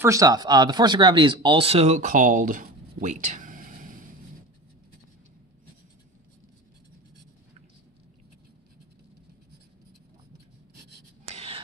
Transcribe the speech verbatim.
First off, uh, the force of gravity is also called weight.